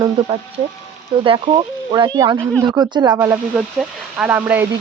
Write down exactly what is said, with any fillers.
আনন্দ পাচ্ছে। তো দেখো ওরা কি আনন্দ করছে, লাফালাফি করছে, আর আমরা এদিকে